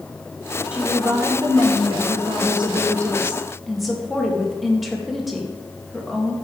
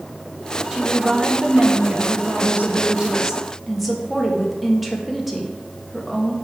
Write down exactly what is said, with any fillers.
She revived the memory of her father's abilities and supported with intrepidity her own